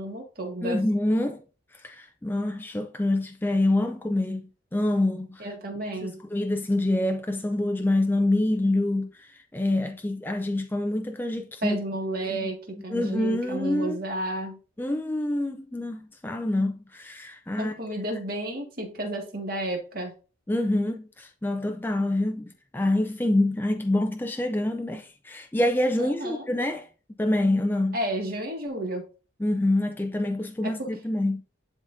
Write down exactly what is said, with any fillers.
Amo todas. Uhum. Nossa, chocante, velho. Eu amo comer. Amo. Eu Essas também. comidas assim de época são boas demais, no milho. É, aqui a gente come muita Pé canjiquinha. de moleque, canjica, Uhum. munguzá. Hum, não, falo não. São Ah, comidas bem típicas assim da época. uhum. Não, total, viu? Ah, enfim. Ai, que bom que tá chegando, né? E aí é junho e julho, Uhum. né? Também, ou não? É, junho e julho. Uhum, aqui também É costuma ser porque também.